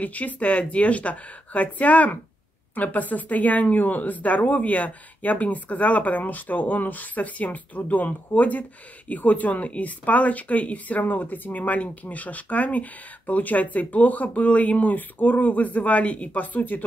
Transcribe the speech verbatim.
и чистая одежда. Хотя по состоянию здоровья я бы не сказала, потому что он уж совсем с трудом ходит. И хоть он и с палочкой, и все равно вот этими маленькими шажками, получается, и плохо было ему, и скорую вызывали, и по сути